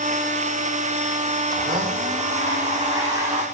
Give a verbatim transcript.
(no speech)